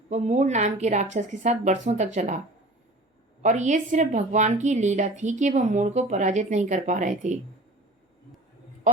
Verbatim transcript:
वो मूल नाम के राक्षस के साथ बरसों तक चला और ये सिर्फ भगवान की लीला थी कि वह मूल को पराजित नहीं कर पा रहे थे।